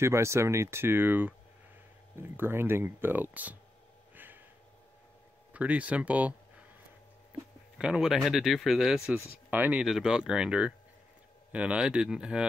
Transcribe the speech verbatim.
two by seventy-two grinding belts. Pretty simple. Kind of what I had to do for this is I needed a belt grinder, and I didn't have